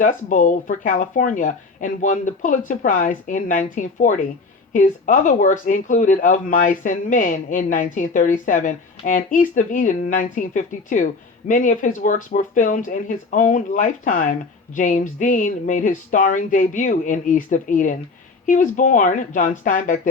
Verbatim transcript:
Dust Bowl for California and won the Pulitzer Prize in nineteen forty. His other works included Of Mice and Men in nineteen thirty-seven and East of Eden in nineteen fifty-two. Many of his works were filmed in his own lifetime. James Dean made his starring debut in East of Eden. He was born, John Steinbeck